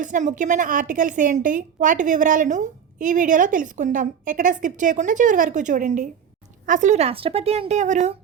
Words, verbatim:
ముఖ్యమైన ఆర్టికల్స్ ఏంటి, వాటి వివరాలను ఈ వీడియోలో తెలుసుకుందాం. ఎక్కడ స్కిప్ చేయకుండా చివరి వరకు చూడండి. అసలు రాష్ట్రపతి అంటే ఎవరు?